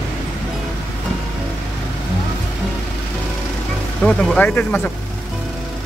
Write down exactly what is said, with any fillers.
Tunggu, tunggu. Ah, itu masuk.